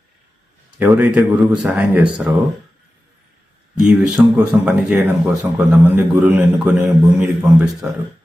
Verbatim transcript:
ఎవరైతే గురువుకు సహాయం చేస్తారో ఈ విశ్వం కోసం పనిచేయడం కోసం కొంతమంది గురువులను ఎన్నుకొని భూమి మీదకి పంపిస్తారు.